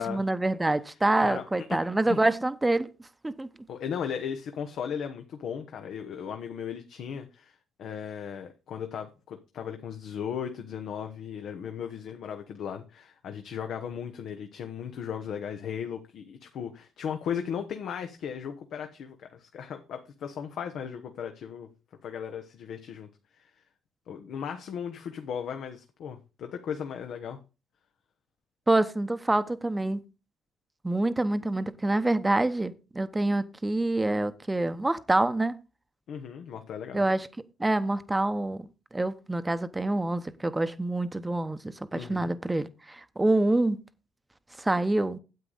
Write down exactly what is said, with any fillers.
na verdade, tá? Cara, Coitado. Mas eu gosto tanto dele. pô, é, não, ele, é- esse console ele é muito bom, cara. Eu, eu- um amigo meu ele tinha. é, quando eu tava, quando eu tava ali com uns dezoito, dezenove, ele era meu, meu vizinho, ele morava aqui do lado. A gente jogava muito nele, tinha muitos jogos legais, Halo, que, e, tipo, tinha uma coisa que não tem mais, que é jogo cooperativo, cara. Os cara, a- o pessoal não faz mais jogo cooperativo pra, pra galera se divertir junto. No máximo um de futebol, vai, mas, pô, tanta coisa mais legal. Pô, sinto falta também. Muita, muita, muita. Porque na verdade eu tenho aqui é o quê? Mortal, né? Uhum, Mortal é Eu legal. acho que é Mortal. Eu, no caso, eu tenho o onze, porque eu gosto muito do onze, sou apaixonada Uhum. por ele. O um saiu.